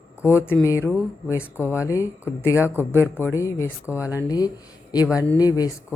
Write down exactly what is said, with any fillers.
కొత్తిమీర వేసుకోవాలి, కొద్దిగా కొబ్బరి పొడి వేసుకోవాలండి. ఇవన్నీ వేసుకో